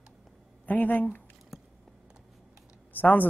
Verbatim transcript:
Anything? Sounds